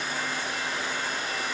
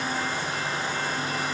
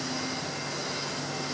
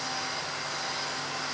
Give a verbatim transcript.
(no speech)